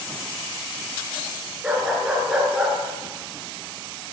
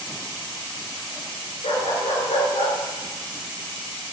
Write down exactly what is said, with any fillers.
(no speech)